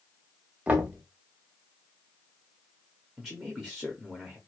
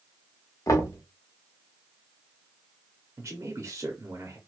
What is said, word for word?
And she may be certain when I